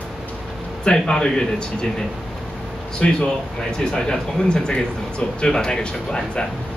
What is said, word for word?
在八个月的期间内。所以说，我们来介绍一下同温层这个是怎么做，就是把那个全部按在